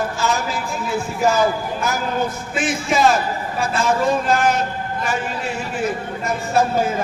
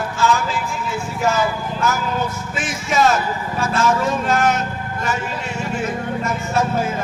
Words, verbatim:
aming sinisigaw ang hustisya, katarungan na inihingi ng sambayanan.